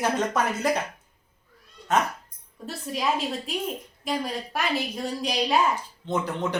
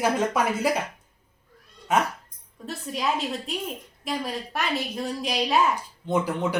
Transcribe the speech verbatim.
घामल्यात पाणी दिलं का? हा दुसरी आली होती घामल्यात पाणी घेऊन द्यायला. मोठं मोठं